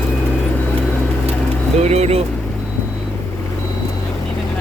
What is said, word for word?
ดูดูดู